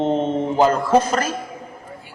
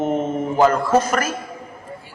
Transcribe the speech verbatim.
wal kufri